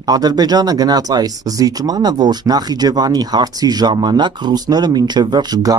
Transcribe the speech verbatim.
Ադրբեջանը գնաց այս զիջմանը, որ Նախիջևանի հարցի ժամանակ ռուսները մինչև վերջ